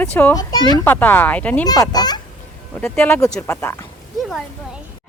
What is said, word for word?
নিম পাতা, এটা নিম পাতা, ওটা তেলাকুচুর পাতা।